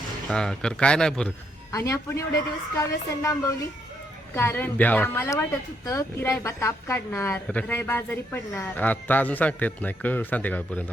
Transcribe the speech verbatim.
हा कर काय नाही फरक. आणि आपण एवढे दिवस का व्यसन लांबवली? कारण आम्हाला वाटत होतं की रायबा ताप काढणार, रायबा आजारी पडणार. आता अजून सांगता येत नाही, कळ संध्याकाळपर्यंत.